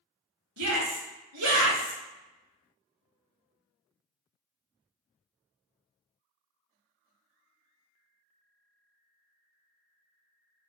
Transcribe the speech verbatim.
Yes! Yes!